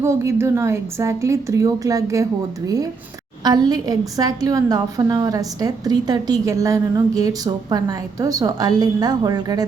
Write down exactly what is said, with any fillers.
ಹೋಗಿದ್ದು ನಾವು exactly three ಓ ಕ್ಲಾಕ್ಗೆ ಹೋದ್ವಿ. ಅಲ್ಲಿ ಎಕ್ಸಾಕ್ಟ್ಲಿ ಒಂದು ಹಾಫ್ ಆನ್ ಅವರ್ ಅಷ್ಟೇ ತ್ರೀ ತರ್ಟಿಗೆಲ್ಲನೂ ಗೇಟ್ಸ್ ಓಪನ್ ಆಯಿತು. ಸೊ ಅಲ್ಲಿಂದ ಒಳಗಡೆ